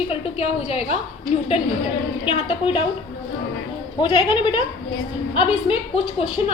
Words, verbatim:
Equal to क्या हो जाएगा, न्यूटन मीटर। यहाँ तक कोई डाउट हो जाएगा ना बेटा? अब इसमें कुछ क्वेश्चन